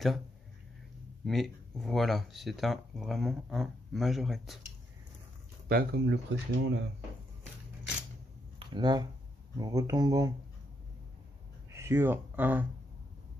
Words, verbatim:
là. Mais voilà, c'est un vraiment un majorette. Pas comme le précédent là. Là, en retombant sur un